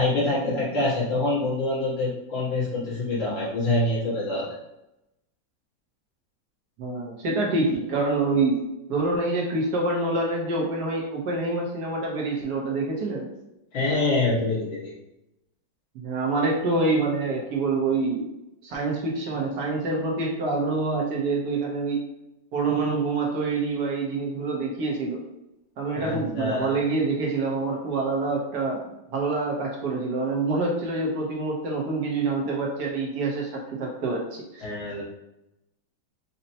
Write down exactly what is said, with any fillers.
লাইফে থাকতে থাকতে আসে তখন বন্ধু বান্ধবদের কনভিন্স করতে সুবিধা হয়, বুঝায় নিয়ে চলে যাওয়া যায়। হ্যাঁ, সেটা ঠিকই। কারণ ওই ধরুন এই যে ক্রিস্টোফার নোলানের যে ওপেন ওপেন হেইমার সিনেমাটা বেরিয়েছিল, ওটা দেখেছিলেন? হ্যাঁ, ওটা দেখেছি দেখি। হ্যাঁ, আমার একটু ওই মানে কি বলবো, ওই সায়েন্স ফিকশন মানে সায়েন্সের প্রতি একটু আগ্রহ আছে, যেহেতু এখানে ওই পরমাণু বোমা তৈরি বা এই জিনিসগুলো দেখিয়েছিল। আমি এটা খুব আচ্ছা। মানে হলে গিয়ে দেখেছিলাম, আমার খুব আলাদা একটা ভালো লাগা কাজ করেছিল। মানে মনে হচ্ছিল যে প্রতি মুহূর্তে নতুন কিছু জানতে পারছি, একটা ইতিহাসের সাক্ষী থাকতে পারছি। হ্যাঁ,